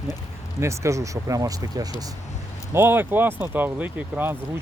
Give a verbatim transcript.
не, не скажу, що прямо аж таке щось. Ну, але класно, та великий екран, зручно.